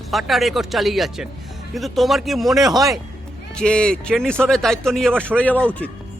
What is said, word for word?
ফাটা রেকর্ড চালিয়ে যাচ্ছেন, কিন্তু তোমার কি মনে হয় যে চেন্নাই সবের দায়িত্ব নিয়ে এবার সরে যাওয়া উচিত?